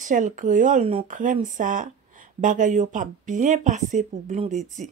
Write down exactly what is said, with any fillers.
sel créole non crème ça bagay yo pas bien passé pour blond de dit.